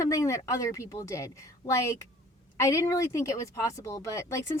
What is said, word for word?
something that other people did. Like, I didn't really think it was possible, but like since